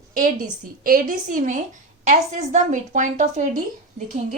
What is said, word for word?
A D C, A D C में S is the midpoint of A D लिखेंगे,